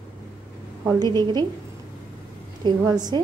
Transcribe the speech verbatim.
हल्दी देकरी भलसे